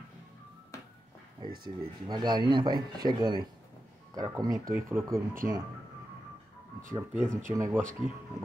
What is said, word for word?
Aí você vê, devagarinho vai chegando aí. O cara comentou e falou que eu não tinha, não tinha peso, não tinha negócio aqui.